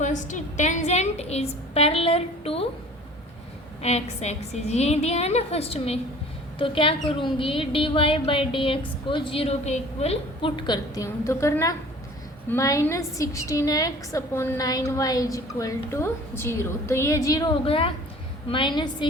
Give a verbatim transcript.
First tangent is parallel to x axis, ये दिया है ना फर्स्ट में, तो क्या करूँगी D Y by D x को जीरो के इक्वल पुट करती हूँ। तो करना minus sixteen x upon nine Y is equal to zero, तो ये जीरो हो गया, माइनस